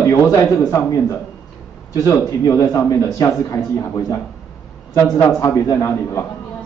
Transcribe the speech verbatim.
留在这个上面的，就是有停留在上面的，下次开机还会在，这样知道差别在哪里了吧？